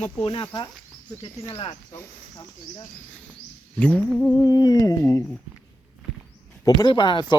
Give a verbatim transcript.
มาปูหน้าพระพุทธชินราชสองสามเดือนแล้วยูผมไม่ได้มา